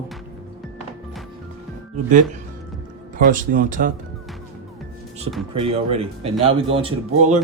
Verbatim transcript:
A little bit parsley on top. It's looking pretty already. And now we go into the broiler.